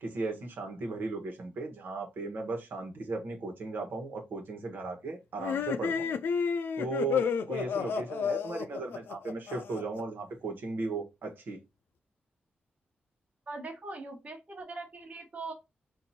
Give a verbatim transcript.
किसी ऐसी शांति भरी लोकेशन पे जहाँ पे मैं बस शांति से अपनी कोचिंग जा पाऊँ और कोचिंग से घर आके आराम से पढ़ पाऊँ। तो कोई ऐसी लोकेशन है तुम्हारी नजर में जहाँ पे मैं शिफ्ट हो जाऊँ और जहाँ पे कोचिंग भी हो अच्छी? देखो यूपीएससी वगैरह के लिए तो